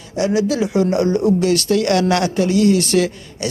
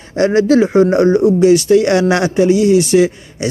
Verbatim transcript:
dil xun u geystay taliyhiisa